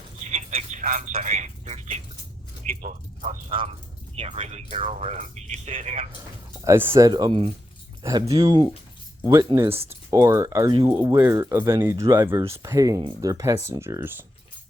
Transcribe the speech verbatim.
I'm sorry. There's people um can't really hear over them. Did you say it again? I said, um, have you witnessed or are you aware of any drivers paying their passengers?